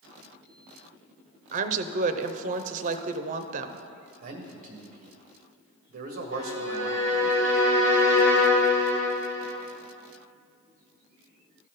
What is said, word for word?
Arms are good, and Florence is likely to want them. Then continue. There is a horse in my life.